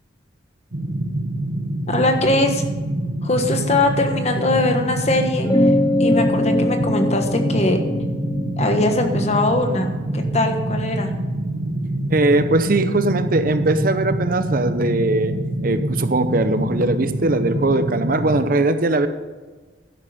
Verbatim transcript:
Hola Cris, justo estaba terminando de ver una serie y me acordé que me comentaste que habías empezado una. ¿Qué tal? ¿Cuál era? Eh, pues sí, justamente empecé a ver apenas la de, eh, supongo que a lo mejor ya la viste, la del juego de calamar. Bueno, en realidad ya la vi,